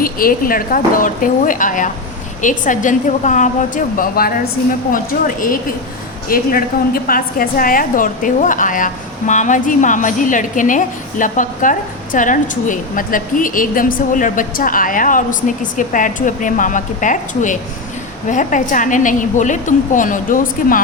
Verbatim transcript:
एक लड़का दौड़ते हुए आया। एक सज्जन थे, वो कहाँ पहुँचे? वाराणसी में पहुँचे। और एक एक लड़का उनके पास कैसे आया? दौड़ते हुए आया। मामा जी मामा जी लड़के ने लपक कर चरण छुए, मतलब कि एकदम से वो बच्चा आया और उसने किसके पैर छुए? अपने मामा के पैर छुए। वह पहचाने नहीं, बोले तुम कौन हो? जो उसके मामा